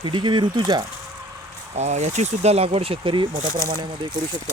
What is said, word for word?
P D K V Rutuja याचीसुद्धा लागवड शेतकरी मोठ्या प्रमाणामध्ये करू शकतो.